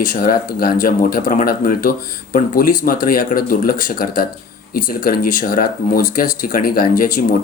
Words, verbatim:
शहरात गांजा मोठ्या प्रमाणात मिळतो, पण पोलीस मात्र याकडे दुर्लक्ष करतात. इचलकरंजी शहरात मोजक्याच ठिकाणी गांजाची मोठ्या